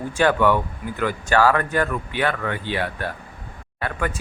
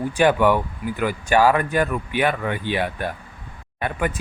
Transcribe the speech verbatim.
ઊંચા ભાવ મિત્રો ચાર હજાર રૂપિયા રહ્યા હતા. ત્યાર પછી